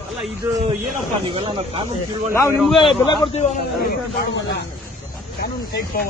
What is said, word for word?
ಅಲ್ಲ ಇದು ಏನಪ್ಪ ನೀವೆಲ್ಲ ಕಾನೂನು ನಾವು ನಿಮ್ಗೆ ಬೆಲೆ ಕೊಡ್ತೀವಿ ಕಾನೂನು ಕೈ